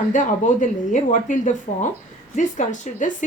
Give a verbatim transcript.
on the above the layer, what will the form? This constitute the